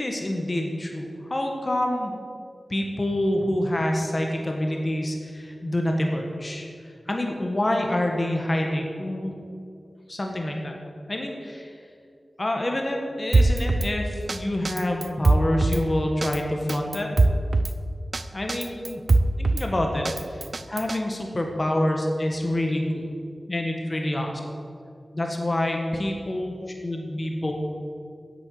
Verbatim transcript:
is indeed true. How come people who has psychic abilities do not emerge? I mean, why are they hiding? Something like that. I mean, uh, even if isn't it if you have powers, you will try to flaunt that. I mean, thinking about it, having superpowers is really good and it's really awesome. That's why people should be bold.